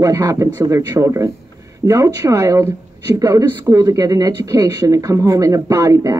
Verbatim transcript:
what happened to their children. No child should go to school to get an education and come home in a body bag.